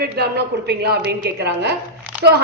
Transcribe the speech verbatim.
கிராம்லாம் கொடுப்பீங்களா அப்படின்னு கேட்குறாங்க. ஸோ